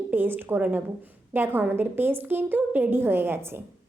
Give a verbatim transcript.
Paste করে নেব। দেখো আমাদের পেস্ট কিন্তু রেডি হয়ে গেছে।